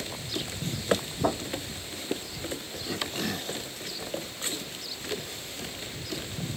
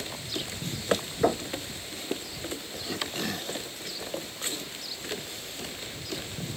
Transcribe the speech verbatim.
(no speech)